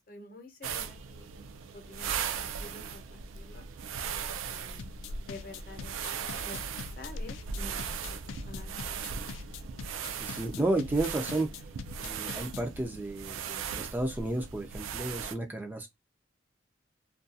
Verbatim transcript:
Soy muy segura que nosotros podríamos cumplir nuestros objetivos. De verdad, que sabes y no, y tienes razón. Eh, hay partes de, de Estados Unidos, por ejemplo, es una carrera